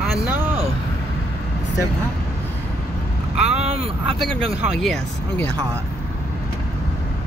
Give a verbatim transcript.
I know. So, um, I think I'm getting hot. Yes, I'm getting hot.